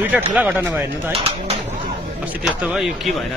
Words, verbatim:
दुईटा ठुला घटना भयो हेर्नु त है अस्ति त्यस्तो भयो यो के भएर